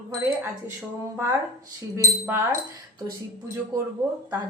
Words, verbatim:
ঘরে আজকে সোমবার, শিবের বার, তো শিব পুজো করবো, তার